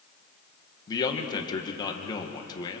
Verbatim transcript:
The young inventor did not know what to answer.